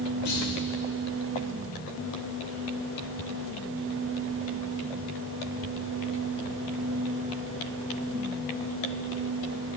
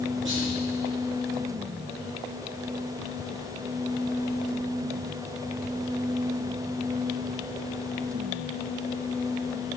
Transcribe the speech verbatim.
(no speech)